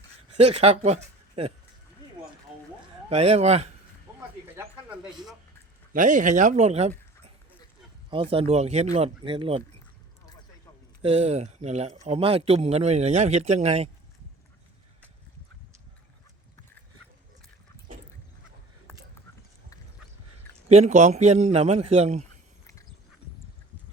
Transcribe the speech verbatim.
คักวะไปยังวะไหนขยับรถครับเอาสะดวกเฮ็ดรถเฮ็ดรถเออนั่นแหละเอามาจุ่มกันไว้เนี่ยย่าเฮ็ดยังไงเปลี่ยนกล่องเปลี่ยนน้ำมันเครื่อง